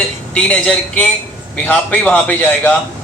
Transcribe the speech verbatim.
Teenager के behalf पे वहाँ पे जाएगा।